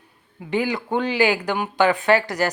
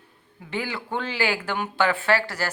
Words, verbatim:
बिल्कुल एकदम परफेक्ट जैसा